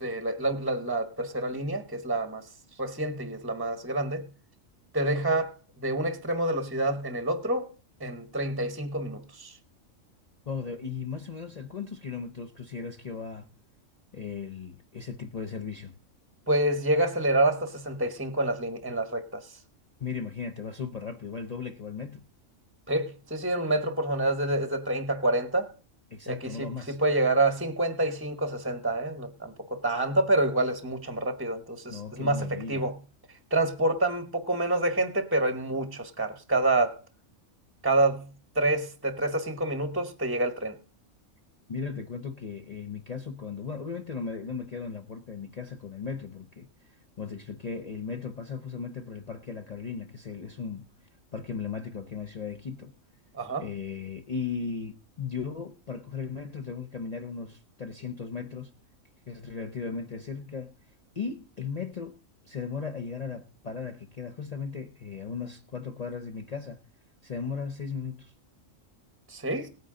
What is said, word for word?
de la, la, la, la tercera línea, que es la más reciente y es la más grande, te deja de un extremo de la ciudad en el otro en treinta y cinco minutos. Joder, ¿y más o menos a cuántos kilómetros consideras que va el, ese tipo de servicio? Pues llega a acelerar hasta sesenta y cinco en las, en las rectas. Mira, imagínate, va súper rápido, va el doble que va el metro. Sí, sí, sí, un metro por tonelada es de, es de treinta a cuarenta. Exacto, aquí sí, sí puede llegar a cincuenta y cinco, sesenta, ¿eh? No, tampoco tanto, pero igual es mucho más rápido, entonces no, es más maravilla. Efectivo. Transportan un poco menos de gente, pero hay muchos carros. Cada, cada tres, de tres a cinco minutos te llega el tren. Mira, te cuento que en mi caso, cuando, bueno, obviamente no me, no me quedo en la puerta de mi casa con el metro, porque, como te expliqué, el metro pasa justamente por el Parque de la Carolina, que es, el, es un parque emblemático aquí en la ciudad de Quito. Ajá. Eh, y yo, para coger el metro, tengo que caminar unos trescientos metros, que es relativamente cerca, y el metro se demora a llegar a la parada que queda justamente eh, a unas cuatro cuadras de mi casa, se demora seis minutos. ¿Sí?